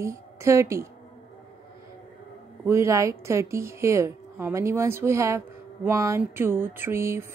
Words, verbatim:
thirty. We write thirty here. How many ones we have? one, two, three,